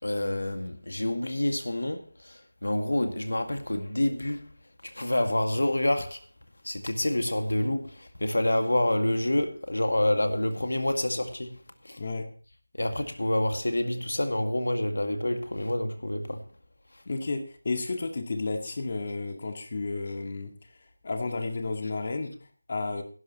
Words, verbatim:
Euh, j'ai oublié son nom, mais en gros, je me rappelle qu'au début, tu pouvais avoir Zoroark. C'était, tu sais, le sort de loup. Mais il fallait avoir euh, le jeu, genre euh, la- le premier mois de sa sortie. Ouais. Et après, tu pouvais avoir Celebi, tout ça, mais en gros, moi, je l'avais pas eu le premier mois, donc je pouvais pas. Ok. Et est-ce que toi, t'étais de la team euh, quand tu, euh, avant d'arriver dans une arène, à